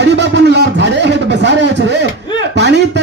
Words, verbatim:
हरिबापून लार झाडे आहेत बसारे रे पाणी